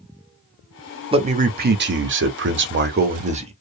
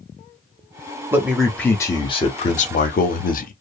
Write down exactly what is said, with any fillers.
"Let me repeat to you," said Prince Michael in his